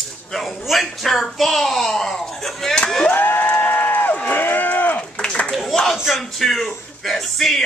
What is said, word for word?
The Winter Ball! Yeah. Yeah. Welcome to the C